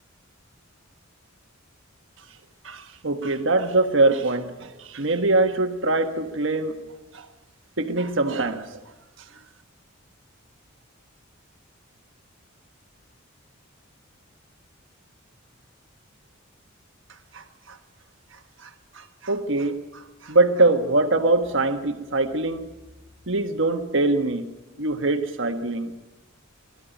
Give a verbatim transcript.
Okay, that's a fair point. Maybe I should try to claim picnic sometimes. Okay, but uh, what about cycle- cycling? Please don't tell me you hate cycling.